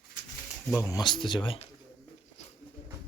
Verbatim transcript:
બહુ મસ્ત છે ભાઈ.